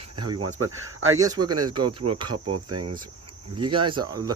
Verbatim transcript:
how he wants. But I guess we're gonna go through a couple of things. You guys are looking